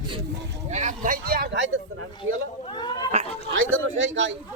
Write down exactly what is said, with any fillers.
ভাই কি আর খাইতেছ না কি হলো খাই দিল সেই খাই